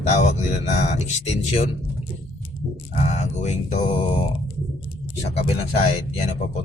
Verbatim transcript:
tawag nila na extension uh, going to sa kabilang side. Yan ang papunta